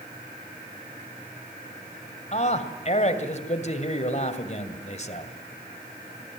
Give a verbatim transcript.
Ah, Eric, it is good to hear your laugh again, they said.